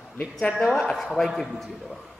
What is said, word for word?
Lecture দেওয়া আর সবাইকে বুঝিয়ে দেওয়া।